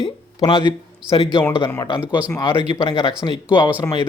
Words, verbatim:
పునాది సరిగ్గా ఉండదన్నమాట. అందుకోసం ఆరోగ్యపరంగా రక్షణ ఎక్కువ అవసరమయ్యేది.